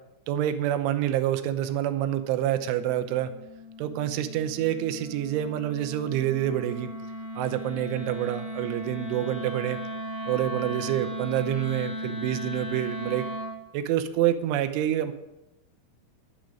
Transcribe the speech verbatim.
तो मैं एक मेरा मन नहीं लगा उसके अंदर से, मतलब मन उतर रहा है, चढ़ रहा है, उतर रहा है। तो कंसिस्टेंसी एक ऐसी चीज़ है, मतलब जैसे वो धीरे धीरे बढ़ेगी। आज अपन ने एक घंटा पढ़ा, अगले दिन दो घंटे पढ़े, और मतलब जैसे पंद्रह दिन हुए, फिर बीस दिन हुए, फिर मतलब एक, एक उसको एक मायके